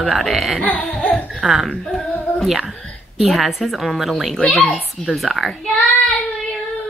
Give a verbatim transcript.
about it, and um, yeah, he has his own little language and it's bizarre.